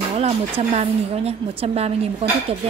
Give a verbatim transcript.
Nó là một trăm ba mươi nghìn các bác nhá, một trăm ba mươi nghìn một con thích kẹp ven.